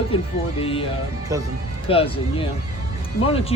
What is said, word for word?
Looking for the uh, cousin. Cousin, yeah. Why don't you